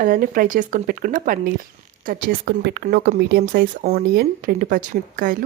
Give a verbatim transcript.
అలానే ఫ్రై చేసుకొని పెట్టుకున్న పన్నీర్, కట్ చేసుకొని పెట్టుకున్న ఒక మీడియం సైజ్ ఆనియన్, రెండు పచ్చిమిరపకాయలు,